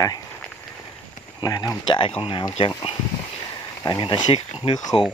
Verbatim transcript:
này nó không chạy con nào chân, tại vì người ta xiết nước khô.